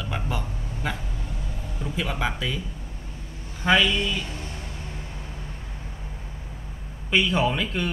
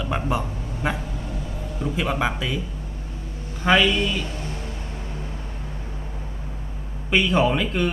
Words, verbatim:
bạt bỏ nè lúc hiệp bạt tế hay pi khổ đấy cứ